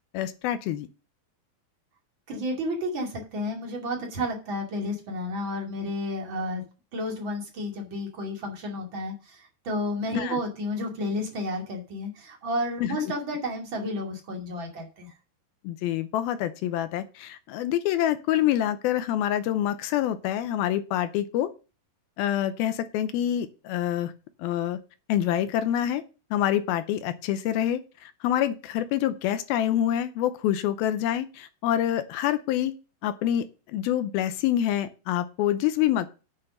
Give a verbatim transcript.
अ, strategy. Creativity कह सकते हैं, मुझे बहुत अच्छा लगता है प्लेलिस्ट बनाना और मेरे अ, क्लोज़्ड वन्स की जब भी कोई फंक्शन होता है, तो मैं ही हाँ। वो होती हूँ जो प्लेलिस्ट तैयार करती है और मोस्ट ऑफ द टाइम सभी लोग उसको एन्जॉय करते हैं। जी, बहुत अच्छी बात है। अ, देखिए अ, कुल मिलाकर हमारा जो मकसद होता है हमारी पार्टी को अ, कह सकते हैं कि अ अ, एन्जॉय करना है, हमारी पार्टी अच्छे से रहे, हमारे घर पे जो गेस्ट आए हुए हैं वो खुश होकर जाएँ और हर कोई अपनी जो ब्लेसिंग है आपको जिस भी मक